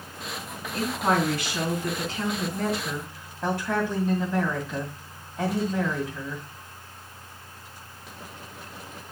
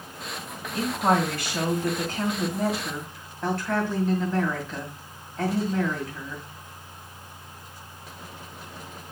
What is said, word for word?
Inquiries showed that the Count had met her while traveling in America and had married her.